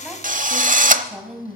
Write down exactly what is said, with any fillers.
seven